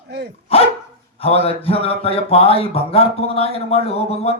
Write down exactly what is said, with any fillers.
ಅವಾಗ ಅಜ್ಜಿ ಅಂದ್ರತ್ತಯ್ಯಪ್ಪ ಈ ಬಂಗಾರ ತೊಂದ ನಾ ಏನು ಮಾಡ್ಲಿ ಓ ಭಗವಂತ